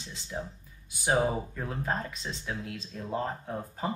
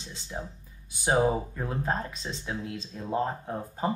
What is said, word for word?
system. So your lymphatic system needs a lot of pumping.